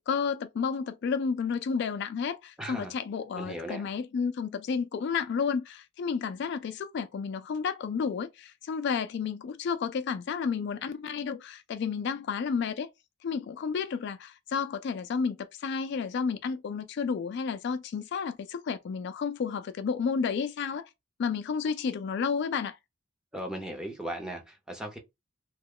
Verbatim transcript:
cơ, tập mông, tập lưng, nói chung đều nặng hết. Xong rồi À, chạy bộ mình ở hiểu cái nè. máy, ưm, phòng tập gym cũng nặng luôn. Thế mình cảm giác là cái sức khỏe của mình nó không đáp ứng đủ ấy. Xong về thì mình cũng chưa có cái cảm giác là mình muốn ăn ngay đâu, tại vì mình đang quá là mệt ấy. Thế mình cũng không biết được là do có thể là do mình tập sai, hay là do mình ăn uống nó chưa đủ, hay là do chính xác là cái sức khỏe của mình nó không phù hợp với cái bộ môn đấy hay sao ấy, mà mình không duy trì được nó lâu ấy bạn ạ. Rồi, mình hiểu ý của bạn nè. Và sau khi